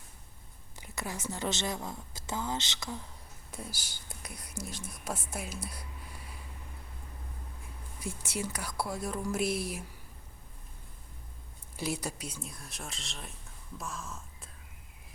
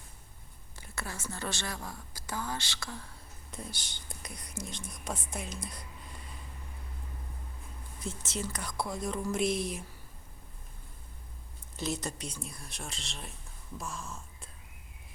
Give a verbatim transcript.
Прекрасна рожева пташка, теж в таких ніжних пастельних відтінках кольору мрії. Літо пізніх жоржин, багато.